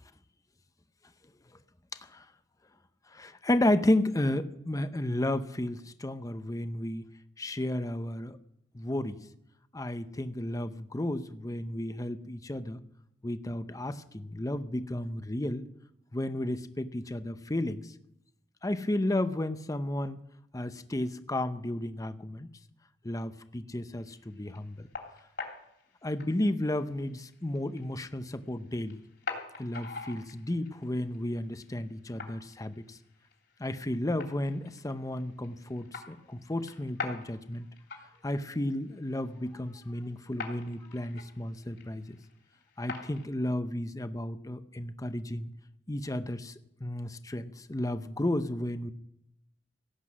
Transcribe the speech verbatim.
And I think uh, m- love feels stronger when we share our worries. I think love grows when we help each other without asking. Love becomes real when we respect each other's feelings. I feel love when someone uh, stays calm during arguments. Love teaches us to be humble. I believe love needs more emotional support daily. Love feels deep when we understand each other's habits. I feel love when someone comforts comforts me without judgment. I feel love becomes meaningful when we plan small surprises. I think love is about uh, encouraging each other's mm, strengths. Love grows when